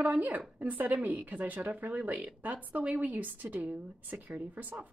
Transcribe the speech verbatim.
on you instead of me because I showed up really late. That's the way we used to do security for software.